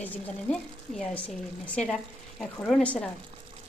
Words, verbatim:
gym জানেনে ইয়া সেই নেচেৰা ঘৰৰ নেচেৰা